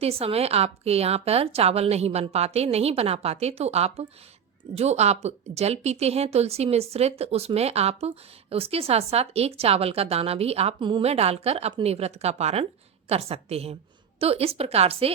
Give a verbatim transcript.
पकते समय आपके यहाँ पर चावल नहीं बन पाते, नहीं बना पाते, तो आप जो आप जल पीते हैं तुलसी मिश्रित, उसमें आप उसके साथ साथ एक चावल का दाना भी आप मुंह में डालकर अपने व्रत का पारण कर सकते हैं। तो इस प्रकार से